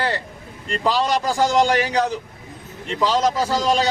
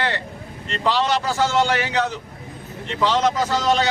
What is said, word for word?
ఈ పావలా ప్రసాద్ వల్ల ఏం కాదు, ఈ పావలా ప్రసాద్ వల్ల